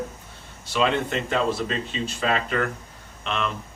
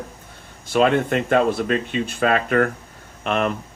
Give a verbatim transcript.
So I didn't think that was a big, huge factor. Um,